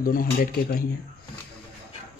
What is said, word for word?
दोनों हंड्रेड के का ही है।